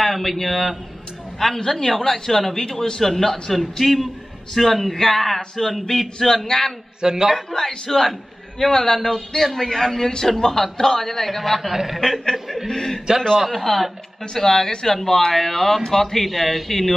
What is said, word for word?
Mình uh, ăn rất nhiều loại sườn, là ví dụ như sườn lợn, sườn chim, sườn gà, sườn vịt, sườn ngan, sườn ngỗng, các loại sườn. Nhưng mà lần đầu tiên mình ăn miếng sườn bò to như này các bạn. Chất đồ. Thực sự là cái sườn bò này nó có thịt này, khi nướng